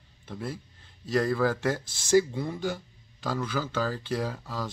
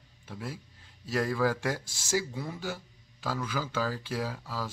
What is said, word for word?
tá bem? E aí vai até segunda, tá no jantar, que é às